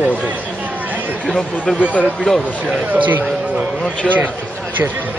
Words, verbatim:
Perché non potrebbe fare il pilota se sì, non ce l'ha. Certo, certo.